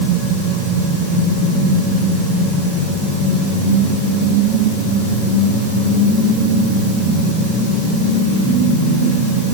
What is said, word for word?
(no speech)